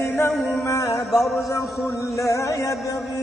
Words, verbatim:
بينهما برزخ لا يبغي